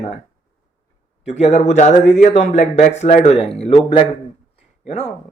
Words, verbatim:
है, क्योंकि अगर वो ज़्यादा दे दिया तो हम ब्लैक बैक स्लाइड हो जाएंगे, लोग ब्लैक यू नो